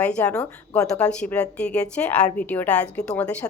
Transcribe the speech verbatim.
সবাই জানো গতকাল শিবরাত্রি গেছে আর ভিডিওটা আজকে তোমাদের সাথে